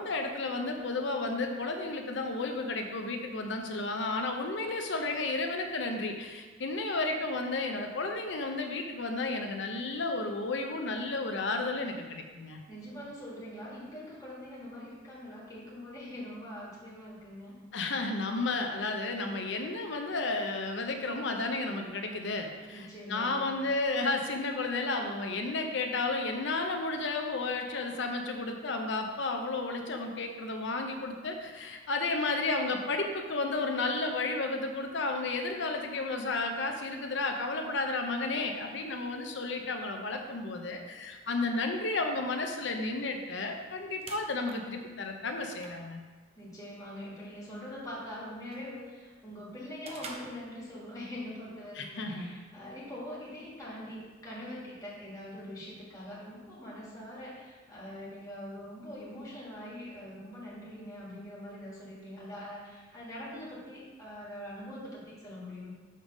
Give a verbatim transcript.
இந்த இடத்துல வந்து பொதுவா வந்து குழந்தைங்களுக்கு தான் ஓய்வு கிடைக்கும் வீட்டுக்கு வந்தான்னு சொல்லுவாங்க. ஆனா உண்மையிலேயே சொல்றேங்க, இறைவனுக்கு நன்றி. இன்னைய வரைக்கும் வந்து என்னோட குழந்தைங்க வந்து வீட்டுக்கு வந்தா எனக்கு நல்ல ஒரு ஓய்வும், நல்ல ஒரு ஆறுதலும் எனக்கு கிடைக்குங்க. நிஜமாவே சொல்றீங்களா? இப்ப இருக்க குழந்தைங்க அந்த மாரி இருக்காங்களா? கேட்கும்போதே ரொம்ப ஆச்சரியமா இருக்குங்க. நம்ம அதாவது நம்ம என்ன வந்து விதைக்கிறோமோ அதானேங்க நமக்கு கிடைக்குது. நிச்சயமா. நான் வந்து அ சின்ன குழந்தையில அவங்க என்ன கேட்டாலும் என்னால முடிஞ்ச அளவுக்கு உழைச்சு அத சமைச்சு குடுத்து, அவங்க அப்பா அவ்வளோ உழைச்சு அவங்க கேட்கிறத வாங்கி குடுத்து, அதே மாதிரி அவங்க படிப்புக்கு வந்து ஒரு நல்ல வழி வகுத்து குடுத்து, அவங்க எதிர்காலத்துக்கு இவ்வளோ ச காசு இருக்குதுடா, கவலைப்படாதடா மகனே! அப்படின்னு நம்ம வந்து சொல்லிட்டு அவங்கள வளர்க்கும்போது, அந்த நன்றி அவங்க மனசுல நின்னுட்டு, கண்டிப்பா அத நமக்கு திருப்பி தரத்தாங்க செய்றாங்க. நிச்சயமாங்க. இப்ப நீங்க சொல்றத பார்த்தா உண்மையாவே உங்க பிள்ளையே உங்களுக்கு நன்றி சொல்லும் என்ன பொறுத்தவரைக்கும். அ இப்போ இதையும் தாண்டி கணவர்கிட்ட ஏதாவது ஒரு விஷயத்துக்காக ரொம்ப மனசார அ நீங்க ரொம்ப எமோஷனல் ஆகி அ ரொம்ப நன்றிங்க அப்படிங்கிற மாரி ஏதாவது சொல்லியிருக்கீங்க. அந்த அ அது நடந்தத பத்தி அ அனுபவத்த பத்தி சொல்ல முடியுமா?